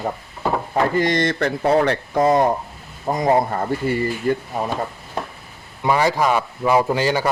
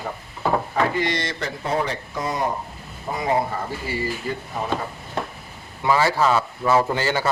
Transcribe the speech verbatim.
ครับใครที่เป็นโต๊ะเหล็กก็ต้องลองหาวิธียึดเอานะครับไม้ถาดเราตัวนี้นะครับ